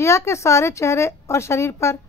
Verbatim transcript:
रिया के सारे चेहरे और शरीर पर